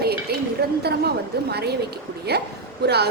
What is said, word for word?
பயத்தை நிரந்தரமாக வந்து மறைய வைக்கக்கூடிய ஒரு